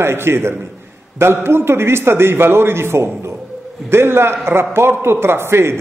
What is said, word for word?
è chiedermi, dal punto di vista dei valori di fondo, del rapporto tra fede